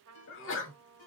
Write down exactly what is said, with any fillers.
(no speech)